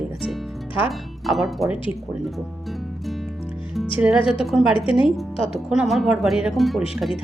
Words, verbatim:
হয়ে গেছে, থাক আবার পরে ঠিক করে নেব। ছেলেরা যতক্ষণ বাড়িতে নেই ততক্ষণ আমার ঘর বাড়ি এরকম পরিষ্কারই থাকে।